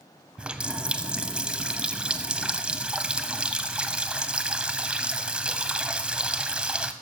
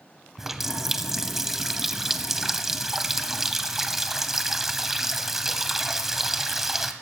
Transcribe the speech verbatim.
(no speech)